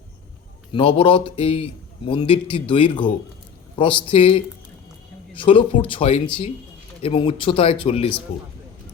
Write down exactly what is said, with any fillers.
নবরথ এই মন্দিরটির দৈর্ঘ্য প্রস্থে ষোলো ফুট ছয় ইঞ্চি এবং উচ্চতায় চল্লিশ ফুট।